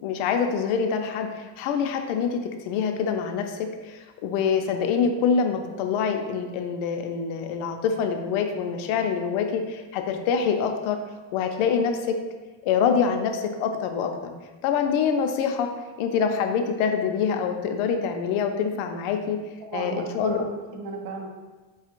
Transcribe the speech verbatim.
مش عايزة تظهري ده لحد، حاولي حتى إن أنتِ تكتبيها كده مع نفسِك، وصدقيني كل أمّا تطلّعي ال ال ال العاطفة اللي جواكِ والمشاعر اللي جواكِ هترتاحي أكتر، وهتلاقي نفسِك آآ راضية عن نفسِك أكتر وأكتر. طبعًا دي نصيحة أنتِ لو حبيتِ تاخدي بيها أو تقدري تعمليها وتنفع معاكِ، آآ آه، إن شاء الله. هاجرّب إن أنا فعلًا